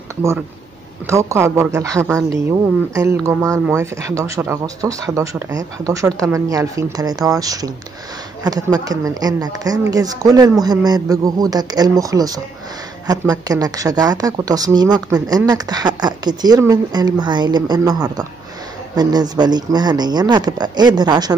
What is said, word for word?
برج توقع برج الحمل ليوم الجمعة الموافق حداشر أغسطس حداشر آب حداشر تمانية ألفين وتلاتة وعشرين. هتتمكن من انك تنجز كل المهمات بجهودك المخلصة. هتمكنك شجاعتك وتصميمك من انك تحقق كتير من المعالم النهاردة. بالنسبة ليك مهنيا هتبقى قادر عشان